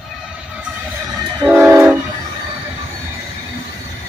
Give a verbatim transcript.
(no speech)